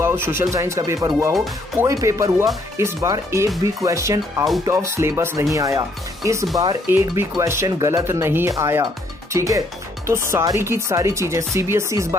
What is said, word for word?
Social science का paper हुआ हो, कोई पेपर हुआ, इस बार एक भी क्वेश्चन आउट ऑफ सिलेबस नहीं आया, इस बार एक भी क्वेश्चन गलत नहीं आया। ठीक है, तो सारी की सारी चीजें सीबीएसई इस बार